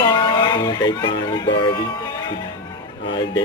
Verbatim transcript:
Namatay pa nga ni Barbie, si Alden.